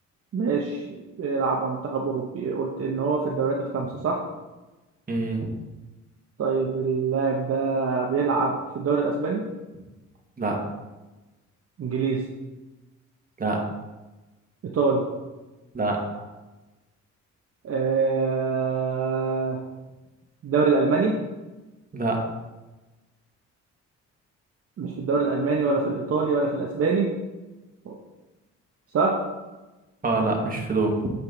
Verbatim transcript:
ماشي، بيلعب مع منتخب أوروبي، قلت إن هو في الدوريات الخمسة صح؟ امم طيب اللاعب ده بيلعب في الدوري الأسباني؟ لا. إنجليزي؟ لا. إيطالي؟ لا. آه... الدوري الألماني؟ لا. مش في الدوري الألماني ولا في الإيطالي ولا في الأسباني، صح؟ اه لا، مش في دول.